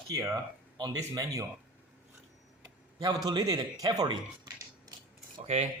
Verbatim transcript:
here on this menu. You have to read it carefully. Okay.